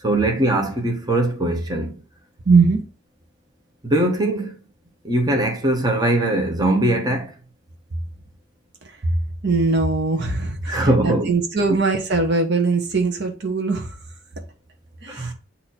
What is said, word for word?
So let me ask you the first question. Mhm. Do you think you can actually survive a zombie attack? No, I think so. My survival instincts are too low.